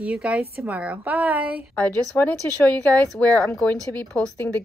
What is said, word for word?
See you guys tomorrow. Bye. I just wanted to show you guys where I'm going to be posting the